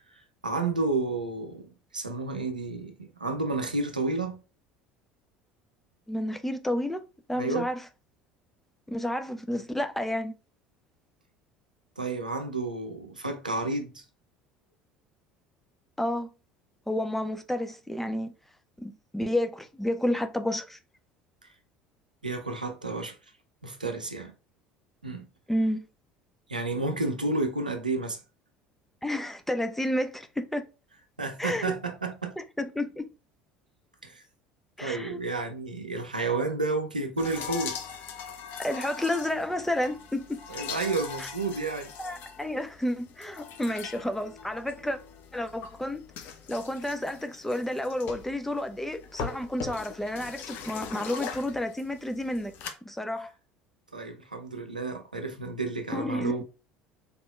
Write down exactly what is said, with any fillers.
عنده بيسموها إيه دي، عنده مناخير طويلة. مناخير طويلة؟ لا مش أيوه. عارفة. مش عارفة بس لا يعني. طيب عنده فك عريض. اه. هو ما مفترس يعني. بياكل بياكل حتى بشر. بياكل حتى بشر. مفترس يعني. مم. امم. يعني ممكن طوله يكون قد إيه مثلا؟ ثلاثين متر. طيب يعني الحيوان ده ممكن يكون الحوت. الحوت الازرق مثلا. أيوه المفروض يعني. ايوه. ماشي خلاص على فكرة. لو كنت لو كنت انا سألتك السؤال ده الاول وقلت لي طوله قد ايه بصراحة ما كنتش اعرف، لان انا عرفت مع- معلومة طوله ثلاثين متر دي منك بصراحة. طيب الحمد لله عرفنا ندلك على معلومة.